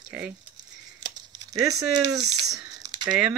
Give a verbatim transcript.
Okay. This is Bayamette.